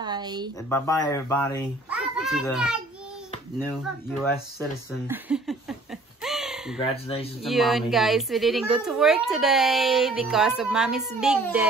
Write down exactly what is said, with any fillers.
Bye. And bye-bye, everybody. Bye-bye, to the Daddy. New U S citizen. Congratulations to Yun, Mommy. Guys, we didn't go to work today because of Mommy's big day.